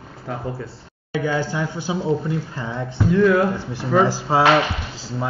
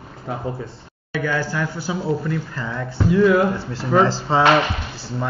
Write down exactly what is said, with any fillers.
Stop focus. Alright guys, time for some opening packs. Yeah. That's Mister Nice Pop. This is my